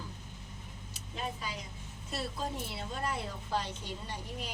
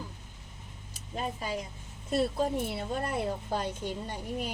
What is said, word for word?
ได้ใส่อ่ะถือก็นี่นะว่าได้หรอกไฟเข็นไหนแม่